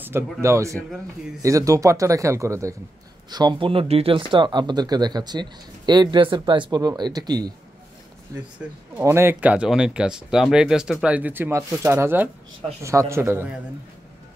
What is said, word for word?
দেওয়া হয়েছে। এই যে দোপাট্টাটা খেয়াল করে দেখেন, সম্পূর্ণ ডিটেলসটা আপনাদেরকে দেখাচ্ছি। এই ড্রেসের প্রাইস পড়বে, এটা কি অনেক কাজ অনেক কাজ। তো আমরা এই ড্রেসটার প্রাইস দিচ্ছি মাত্র চার হাজার সাতশো টাকা।